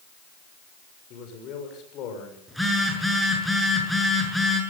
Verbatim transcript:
He was a real explorer.